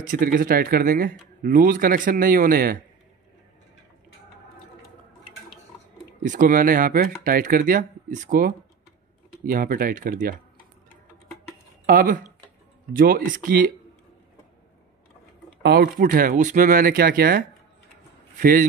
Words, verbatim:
अच्छी तरीके से टाइट कर देंगे, लूज कनेक्शन नहीं होने हैं। इसको मैंने यहाँ पे टाइट कर दिया, इसको यहाँ पे टाइट कर दिया। अब जो इसकी आउटपुट है उसमें मैंने क्या किया है, फेज